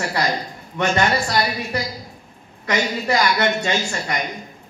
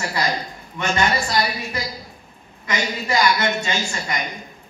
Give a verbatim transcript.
શકાય, વધારે સારી રીતે કઈ રીતે આગળ જઈ શકાય